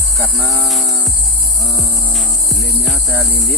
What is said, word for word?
karena uh, lemnya saya lilit